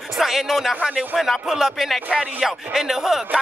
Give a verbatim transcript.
Something on the hundred when I pull up in that caddy, yo. In the hood, got